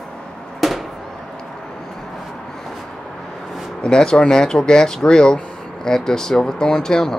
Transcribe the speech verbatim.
And that's our natural gas grill at the Silverthorne Townhome.